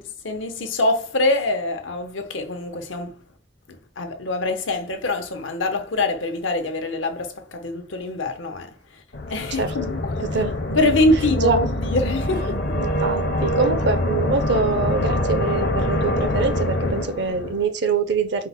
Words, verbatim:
se ne si soffre, eh, è ovvio che comunque sia un, lo avrai sempre, però insomma andarlo a curare per evitare di avere le labbra spaccate tutto l'inverno è, è certo, questo è preventivo, già, dire. Infatti, comunque molto grazie per, per le tue preferenze, perché penso che inizierò a utilizzare